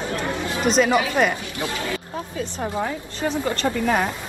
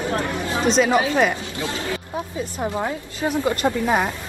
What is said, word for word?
Does it not fit? Nope. That fits her right. She hasn't got a chubby neck.